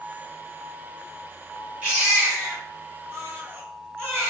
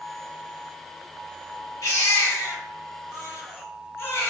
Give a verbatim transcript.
(no speech)